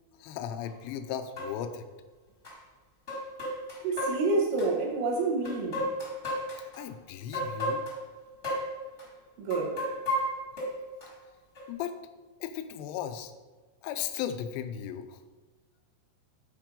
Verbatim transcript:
I believe that's worth it. I'm serious though, it wasn't mean. I believe you. Good. But if it was, I'd still defend you.